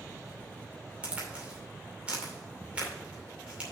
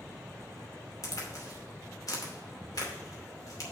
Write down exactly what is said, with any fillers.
(no speech)